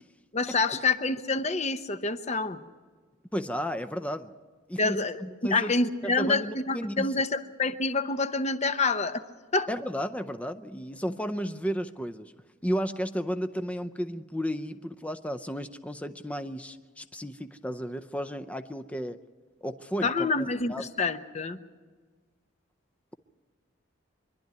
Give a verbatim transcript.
Mas sabes que há quem defenda isso, atenção. Pois há, é verdade. E há quem defenda que nós temos esta perspectiva completamente errada. É verdade, é verdade. E são formas de ver as coisas. E eu acho que esta banda também é um bocadinho por aí, porque lá está, são estes conceitos mais específicos, estás a ver? Fogem àquilo que é, ou que foi. Torna mais interessante.